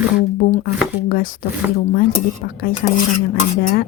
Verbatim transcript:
berhubung aku gak stok di rumah jadi pakai sayuran yang ada.